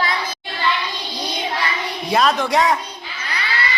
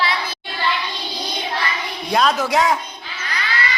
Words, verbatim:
याद हो गया?